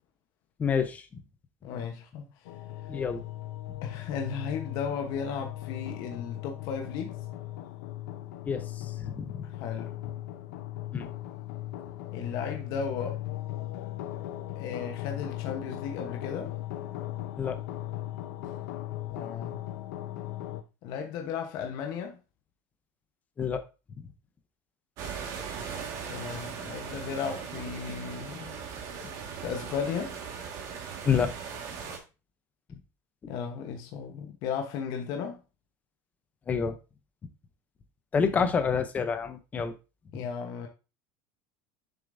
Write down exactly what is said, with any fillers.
ماشي. ماشي خلاص. يلا. اللعيب ده بيلعب في التوب فايف ليجز. يس. حلو. مم. اللعيب ده آه، خد الشامبيونز ليج قبل كده؟ لا. آه. اللعيب ده بيلعب في ألمانيا؟ لا. آه، اللعيب ده بيلعب في في اسبانيا؟ لا. يا لهوي ايه الصعوبة دي؟ بيلعب في انجلترا؟ ايوه. انت ليك عشر اسئله يا عم، يلا. يا عم